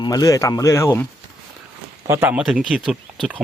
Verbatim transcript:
มาเรื่อยต่ำมาเรื่อยครับผมพอต่ำมาถึงขีดสุดจุดของ